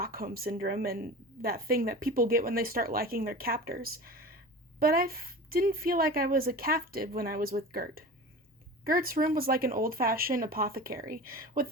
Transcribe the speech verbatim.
Stockholm Syndrome and that thing that people get when they start liking their captors. But I f- didn't feel like I was a captive when I was with Gert. Gert's room was like an old-fashioned apothecary, with